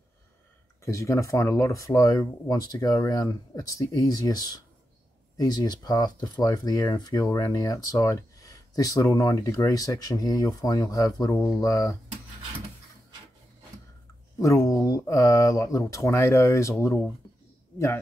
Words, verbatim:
because you're going to find a lot of flow wants to go around. It's the easiest easiest path to flow for the air and fuel around the outside. This little ninety degree section here, you'll find you'll have little uh, little uh, like little tornadoes or little, you know,